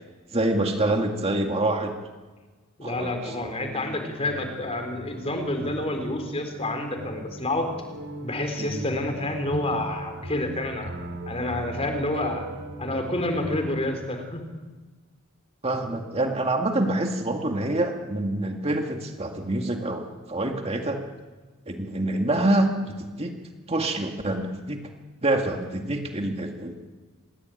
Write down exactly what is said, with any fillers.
زي ما اشتغلت زي ما راحت لا لا خلاص. طبعا، يعني انت عندك كفايه اكزامبل ده اللي هو اليوس يا اسطى، عندك لما بسمعه بحس يا اسطى ان انا فاهم اللي هو كده فاهم. انا انا أنا فاهم اللي هو انا كونر ماكريدور يا اسطى. فاهمك. يعني انا عامه بحس برضو ان هي من البينفيتس بتاعت الميوزك او الفوائد بتاعتها ان إن- انها بتديك بوش لقدام، بتديك دافع، بتديك